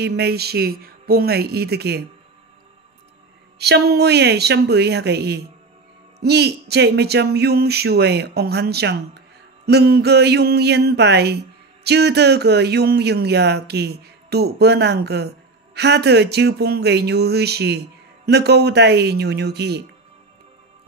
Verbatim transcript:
mei shi pungai i de ke sham ngui ai sham bui ha kai i ni che me cham yung shui ong han shang nung ge yung yen bai chư de ge yung yung ya ki tu pe nang ge ha de chư pungai nyu hu shi na câu dai nyu nyu ki